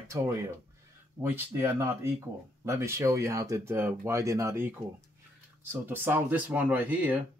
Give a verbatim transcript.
factorial, which they are not equal. Let me show you how that uh, why they're not equal. So to solve this one right here,